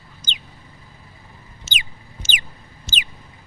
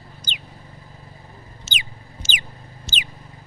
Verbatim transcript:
(no speech)